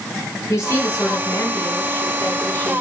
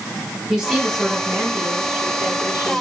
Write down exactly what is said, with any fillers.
You see the sort of man he is, she said briefly.